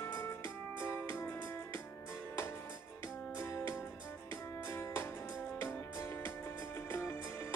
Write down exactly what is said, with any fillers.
(no speech)